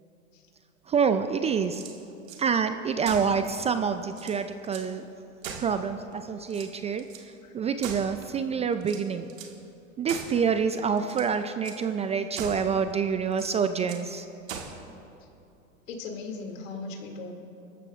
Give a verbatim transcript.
Oh, it is. And it avoids some of the theoretical problems associated with the singular beginning. These theories offer alternative narrative about the universe or genes. It's amazing how much we don't